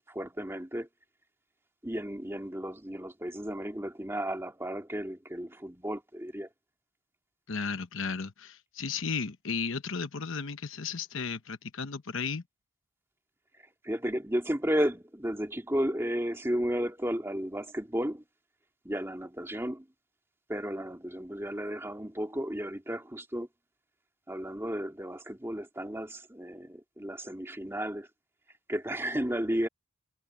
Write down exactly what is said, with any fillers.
fuertemente. Y en, y en los, y en los países de América Latina a la par que el, que el fútbol, te diría. Claro, claro. Sí, sí. ¿Y otro deporte también que estés este, practicando por ahí? Fíjate que yo siempre, desde chico, he sido muy adepto al, al básquetbol y a la natación, pero la natación pues ya la he dejado un poco y ahorita justo hablando de, de básquetbol están las, eh, las semifinales, que también la liga